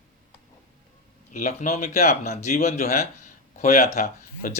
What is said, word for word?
लखनऊ में क्या अपना जीवन जो है खोया था। तो